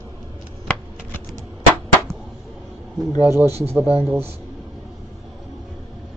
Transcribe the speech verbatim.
Congratulations to the Bengals.